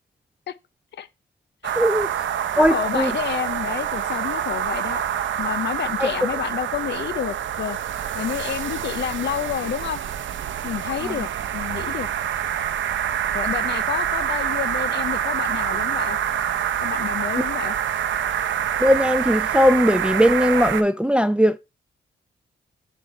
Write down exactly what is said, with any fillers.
Ôi, Khổ vậy ừm. đó em, đấy, cuộc sống nó khổ vậy đó. Mà mấy bạn Ôi, trẻ, mấy bạn đâu có nghĩ được, ờ, mà như em với chị làm lâu rồi, đúng không? Mình thấy được, Ờ. mình nghĩ được. Ủa, đợt này có có bao nhiêu bên em thì có bạn nào giống vậy? Có bạn nào mới giống vậy? Bên em thì không, bởi vì bên em mọi người cũng làm việc